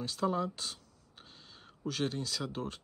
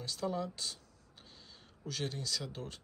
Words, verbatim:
instalado, o gerenciador